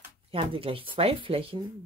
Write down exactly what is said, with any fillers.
Hier haben wir gleich zwei Flächen,